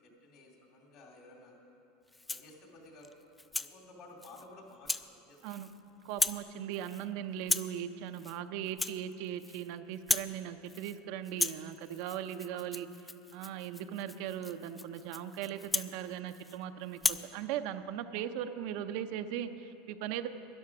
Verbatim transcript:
పెట్టుని సడన్గా ఎవరైనా చేస్తే కొద్దిగా కోపంతో పాటు బాధ కూడా బాగా అవును కోపం వచ్చింది, అన్నం తినలేదు, ఏడ్చాను, బాగా ఏడ్చి ఏడ్చి ఏడ్చి నాకు తీసుకురండి, నాకు చెట్టు తీసుకురండి, నాకు అది కావాలి ఇది కావాలి, ఎందుకు నరికారు, దానికి ఉన్న జామకాయలు అయితే తింటారు కానీ ఆ చెట్టు మాత్రం ఎక్కువ అంటే దానికి ఉన్న ప్లేస్ వరకు మీరు వదిలేసేసి మీ పని ఏదో